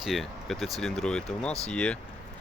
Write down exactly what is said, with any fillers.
п'ятициліндровий, то у нас є